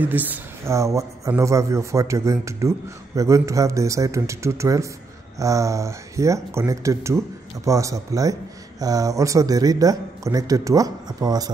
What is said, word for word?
This uh, an overview of what we're going to do. We're going to have the S I twenty-two twelve uh, here connected to a power supply. Uh, also the reader connected to a, a power supply.